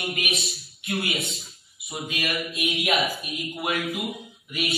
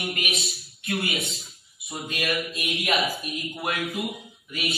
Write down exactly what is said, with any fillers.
base Q S. So their areas is equal to ratio